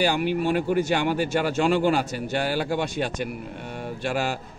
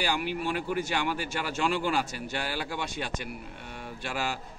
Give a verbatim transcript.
আমি মনে করি যে আমাদের যারা জনগণ আছেন, যারা এলাকাবাসী আছেন, যারা